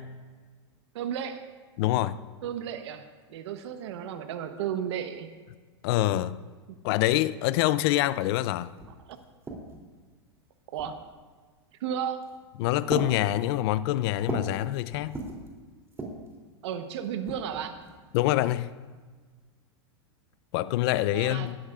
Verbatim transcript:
Cơm lệ. Đúng rồi. Cơm lệ à? Để tôi search xem nó nằm ở đâu là cơm lệ. Ờ, quả đấy, ờ, thế ông chưa đi ăn quả đấy bao giờ? Ủa? Thưa. Nó là cơm nhà, những cái món cơm nhà nhưng mà giá nó hơi chát. Ở chợ Huyền Vương à bạn? Đúng rồi bạn này. Quả cơm lệ đấy. À,